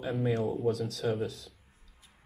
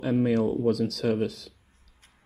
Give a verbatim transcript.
and mail was in service.